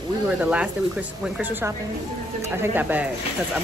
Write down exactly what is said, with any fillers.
We were the last day we went Christmas shopping. I take that back because I'm